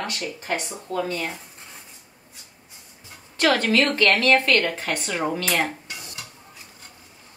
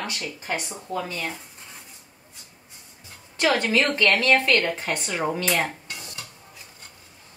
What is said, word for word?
让水开始和面，叫就没有擀面粉的开始揉面。